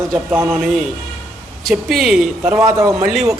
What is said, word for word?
చెప్తానని చెప్పి తర్వాత మళ్ళీ ఒక